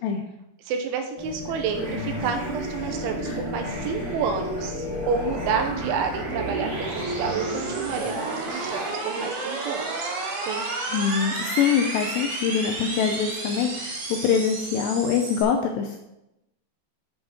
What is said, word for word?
É. Se eu tivesse que escolher entre ficar no customer service por mais cinco anos ou mudar de área e trabalhar presencial, eu continuaria no customer service por mais cinco anos, entende? Hum, sim, faz sentido, né? Porque às vezes também o presencial esgota a pessoa.